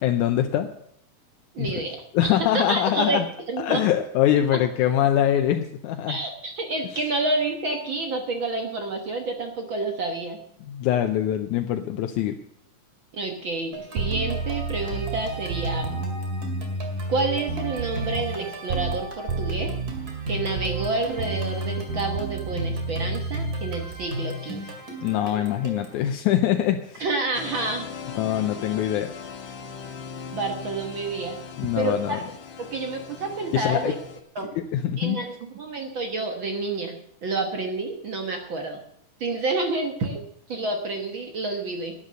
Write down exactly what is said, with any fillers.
¿En dónde está? Ni idea. No. Oye, pero qué mala eres. Es que no lo dice aquí, no tengo la información, yo tampoco lo sabía. Dale, dale, no importa, prosigue. Ok, siguiente pregunta sería: ¿cuál es el nombre del explorador portugués que navegó alrededor del Cabo de Buena Esperanza en el siglo quince? No, imagínate. No, no tengo idea. Bartolomé Díaz. No, Pero, no. Porque yo me puse a pensar, en algún momento yo de niña lo aprendí, no me acuerdo. Sinceramente, si lo aprendí, lo olvidé.